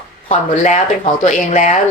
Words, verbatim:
ผ่อนหมดแล้วเป็นของตัวเองแล้ว